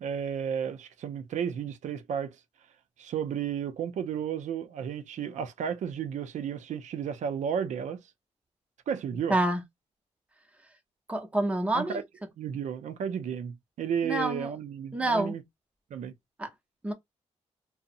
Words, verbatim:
é, acho que são três vídeos, três partes, sobre o quão poderoso a gente, as cartas de Yu-Gi-Oh! Seriam se a gente utilizasse a lore delas. Você conhece Yu-Gi-Oh? Tá. Co como é o É um nome? card Yu-Gi-Oh! É um card game. Ele Não, é um não, anime, é um não. anime também. Ah, não